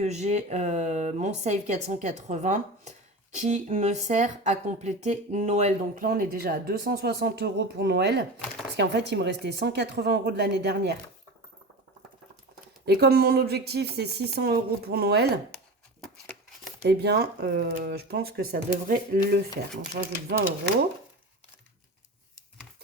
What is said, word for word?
que j'ai euh, mon save quatre cent quatre-vingts qui me sert à compléter Noël. Donc là, on est déjà à deux cent soixante euros pour Noël. Parce qu'en fait, il me restait cent quatre-vingts euros de l'année dernière. Et comme mon objectif, c'est six cents euros pour Noël, eh bien, euh, je pense que ça devrait le faire. Donc, je rajoute vingt euros.